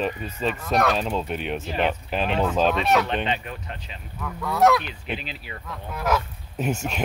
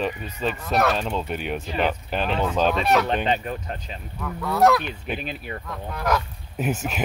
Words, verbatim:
There's like some animal videos yeah, about animal love or something. Let that goat touch him. Mm-hmm. He is getting an earful. He's